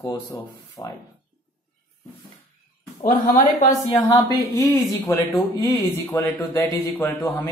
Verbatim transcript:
Cos of five. और हमारे पास यहाँ पे E is equal to E is equal to that is equal to हमें